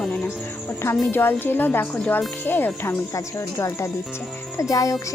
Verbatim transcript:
শোনে না। ওর ঠাম্মি জল ছিল, দেখো জল খেয়ে ওর ঠাম্মির কাছে ওর জলটা দিচ্ছে। তো যাই হোক